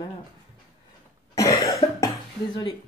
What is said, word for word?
Voilà. Désolée.